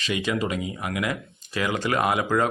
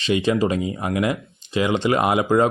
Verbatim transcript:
ക്ഷയിക്കാൻ തുടങ്ങി. അങ്ങനെ കേരളത്തിൽ ആലപ്പുഴ